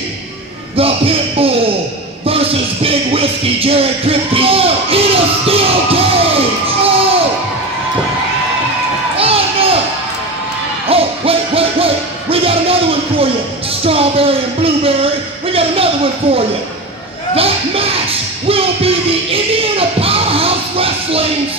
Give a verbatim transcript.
The Pitbull versus Big Whiskey, Jared Kripke, oh. in a steel cage. Oh! Oh, no! Oh, wait, wait, wait. We got another one for you. Strawberry and blueberry. We got another one for you. That match will be the Indiana Powerhouse Wrestling